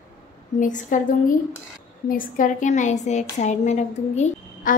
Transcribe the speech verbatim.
Mix कर दूंगी। Mix करके मैं इसे एक साइड में रख दूंगी।